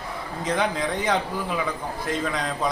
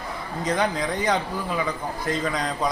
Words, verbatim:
இங்கே தான் நிறைய அற்புதங்கள் நடக்கும். செய்வன பல